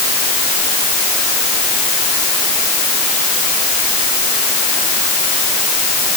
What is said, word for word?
(no speech)